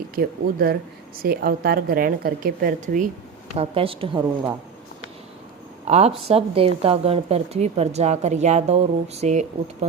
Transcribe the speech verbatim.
कि उधर से अवतार ग्रहण करके पृथ्वी का कष्ट हरूंगा। आप सब देवतागण पृथ्वी पर जाकर यादव रूप से उत्पन्न